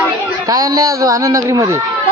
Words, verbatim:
काय आणलंय आज आनंद नगरीमध्ये?